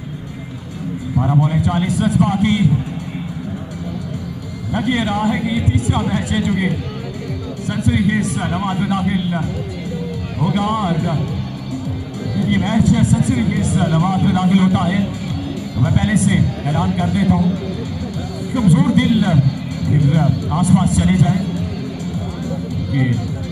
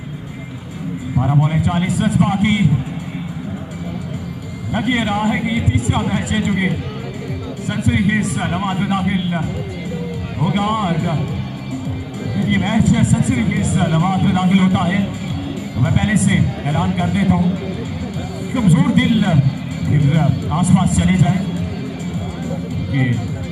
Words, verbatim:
बारह बॉलें चालीस रन बाकी। लग ये रहा है कि ये तीसरा मैच है जो कि सेंचुरी के इस लम्हात में दाखिल होगा और ये मैच सेंचुरी के इस लम्हात में दाखिल होता है तो मैं पहले से ऐलान कर देता हूँ कमजोर दिल फिर आसपास चले जाए कि